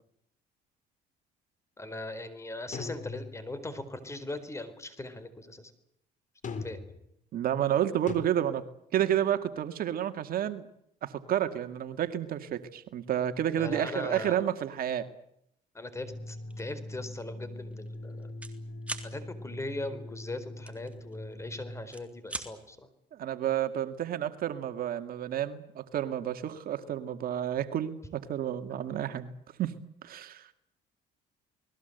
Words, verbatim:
انا يعني أنا اساسا انت لازم- يعني لو انت ما فكرتنيش دلوقتي انا ما كنتش فاتح عليكوز اساسا، مش فاهم. لا ما انا قلت برضو كده، ما انا كده كده بقى كنت هخش اكلمك عشان افكرك، لان انا متاكد انت مش فاكر، انت كده كده لا دي لا اخر اخر انا همك في الحياه. انا تعبت تعبت يا اسطى، لا بجد من ال... انا تعبت من الكليه ومن كوزات وامتحانات، والعيشه اللي احنا عايشينها دي بقت صعبه بصراحه. انا ب... بمتحن اكتر ما, ب... ما بنام، اكتر ما بشخ، اكتر ما باكل، اكتر ما بعمل اي حاجه.